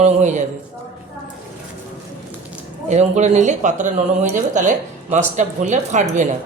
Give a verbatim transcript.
নরম হয়ে যাবে। এরকম করে নিলে পাতাটা নরম হয়ে যাবে, তাহলে মাছটা ভরলে ফাটবে না।